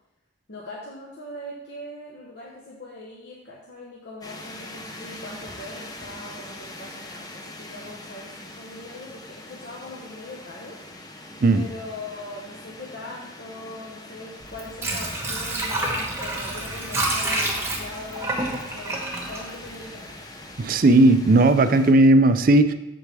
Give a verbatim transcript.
No cacho mucho de qué lugares que se puede ir, ¿cachai? Ni como ni cuánto cuesta, o ni cuánto necesita como saber si es posible, porque he escuchado como que es medio caro, Mm. pero no sé qué tanto, no sé cuáles son las opciones, o me quiero ir demasiado, demasiado, entonces, igual estoy medio dudando. Sí, no, bacán que me haya llamado. Sí,